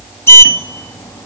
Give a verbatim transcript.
(no speech)